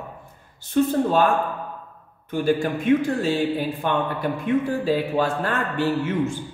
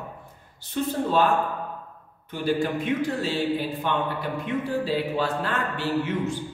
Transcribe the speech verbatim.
Susan walked to the computer lab and found a computer that was not being used.